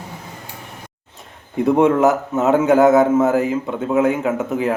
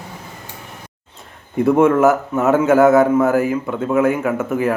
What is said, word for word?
ഇതുപോലുള്ള നാടൻ കലാകാരന്മാരെയും പ്രതിഭകളെയും കണ്ടെത്തുകയാണ്